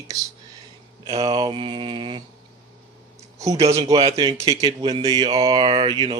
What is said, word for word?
Um, who doesn't go out there and kick it when they are, you know,